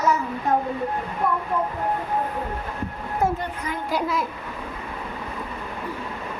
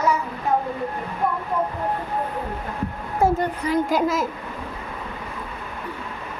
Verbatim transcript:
पण सांगता नाही